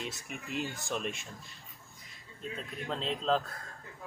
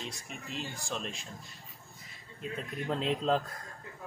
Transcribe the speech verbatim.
इसकी थी इंस्टॉलेशन। ये तकरीबन एक लाख